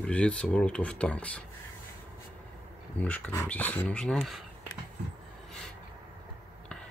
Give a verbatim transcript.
Грузится World of Tanks. Мышка нам здесь не нужна.